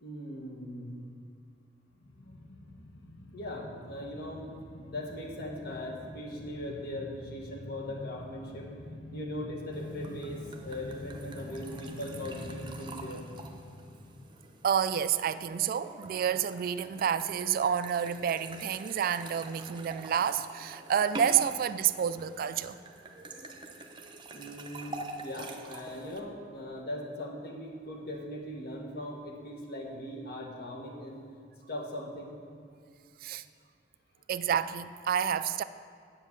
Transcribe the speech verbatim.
Mm, yeah, uh, you know, that makes sense, uh, especially with their appreciation for the craftsmanship. You notice the different ways, uh, difference in the ways people perceive things there. Uh, yes, I think so. There's a great emphasis on uh, repairing things and uh, making them last, uh, less of a disposable culture. Mm, yeah, uh, you know, uh, that's something we could definitely learn from. It feels like we are drowning instead of something. Exactly. I have started